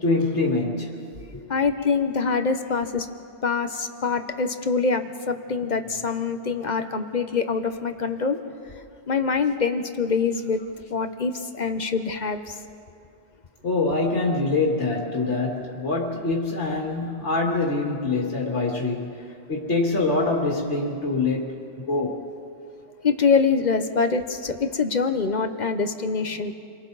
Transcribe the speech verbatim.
to implement? I think the hardest part is, pass part is truly accepting that something are completely out of my control. My mind tends to race with what ifs and should haves. Oh, I can relate that to that. What ifs and are the relentless advisory. It takes a lot of discipline to let go. It really does, but it's it's a journey, not a destination.